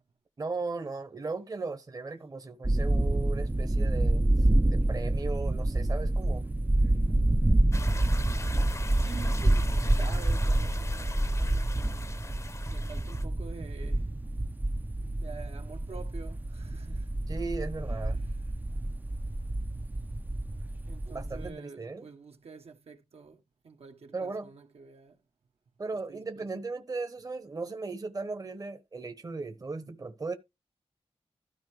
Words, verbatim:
No, no, y luego que lo celebre como si fuese una especie de, de premio, no sé, ¿sabes? Como, Sí, ¿sabes? Como le falta un poco de, de amor propio. sí, es verdad, bastante Entonces, triste, ¿eh? pues busca ese afecto en cualquier Pero bueno, persona que vea que pero esté dispuesta. independientemente de eso, ¿sabes? No se me hizo tan horrible el hecho de todo este, pro- todo